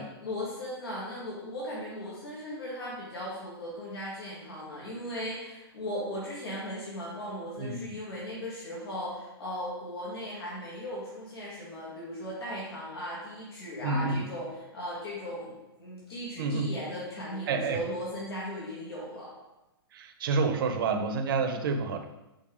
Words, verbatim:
罗森呢？那罗我感觉罗森是不是它比较符合更加健康呢？因为我我之前很喜欢逛罗森，是嗯因为那个时候呃国内还没有出现什么，比如说代糖啊、低脂嗯啊这种嗯呃这种嗯低脂低盐嗯嗯，的产品的时候，哎哎，罗森家就已经有了。其实我说实话，罗森家的是最不好的。